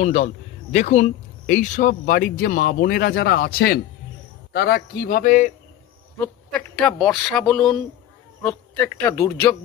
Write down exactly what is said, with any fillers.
মণ্ডল, দেখুন এইসব বাড়ির যে মা বোনেরা যারা আছেন তারা কিভাবে প্রত্যেকটা বর্ষা বলুন, প্রত্যেকটা দুর্যোগ